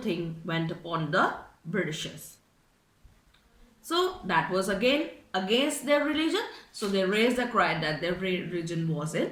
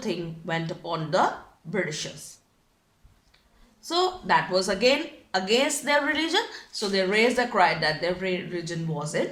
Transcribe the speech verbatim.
thing went upon the Britishers. So that was again against their religion. So they raised a cry that their religion was in